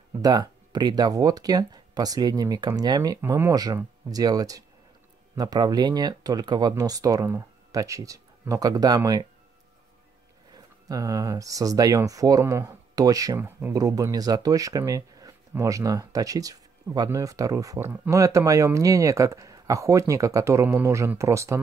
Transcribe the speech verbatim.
Да, при доводке последними камнями мы можем делать направление только в одну сторону, точить. Но когда мы э, создаем форму, точим грубыми заточками, можно точить в одну и вторую форму. Но это мое мнение как охотника, которому нужен просто